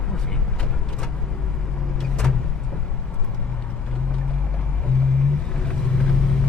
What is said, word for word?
Four feet.